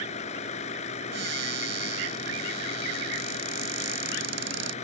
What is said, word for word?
(no speech)